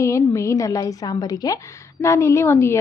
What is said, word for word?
ಏನು ಮೇಯ್ನ್ ಅಲ್ಲ ಈ ಸಾಂಬಾರಿಗೆ. ನಾನಿಲ್ಲಿ ಒಂದು